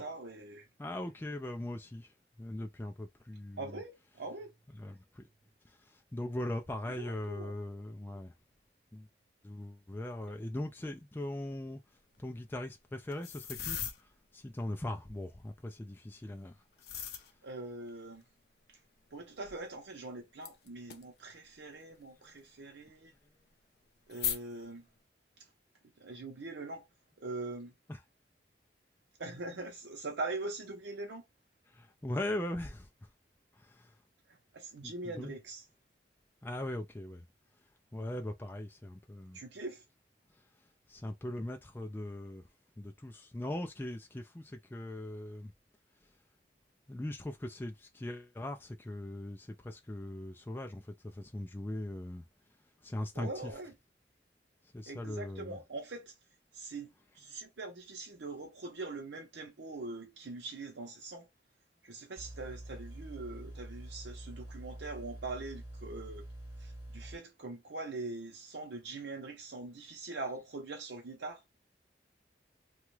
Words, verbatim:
Et... Ah ok, bah moi aussi. Depuis un peu plus... Ah vrai? Ah ouais euh, oui. Donc voilà, pareil, euh, ouais. Ouvert. Et donc c'est ton, ton guitariste préféré, ce serait qui? Si t'en... Enfin, bon, après c'est difficile à... Euh... Pour être tout à fait honnête, en fait j'en ai plein, mais mon préféré, mon préféré... Euh... J'ai oublié le nom. Euh... ça ça t'arrive aussi d'oublier les noms? Ouais, ouais, ouais. Jimi Hendrix. Ah ouais, ok, ouais. Ouais, bah pareil, c'est un peu... Tu kiffes? C'est un peu le maître de, de tous. Non, ce qui est, ce qui est fou, c'est que... Lui, je trouve que c'est ce qui est rare, c'est que c'est presque sauvage, en fait, sa façon de jouer. Euh... C'est instinctif. Ouais, ouais. C'est ça. Exactement. Le... En fait, c'est super difficile de reproduire le même tempo euh, qu'il utilise dans ses sons. Je sais pas si tu avais vu, euh, t'avais vu ce, ce documentaire où on parlait euh, du fait comme quoi les sons de Jimi Hendrix sont difficiles à reproduire sur guitare.